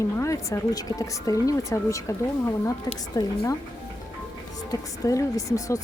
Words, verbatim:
Знімаються ручки текстильні. Оця ручка довга, вона текстильна. З текстилю вісімсот